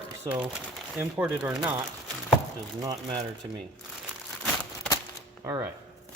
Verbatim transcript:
So imported or not, does not matter to me. All right.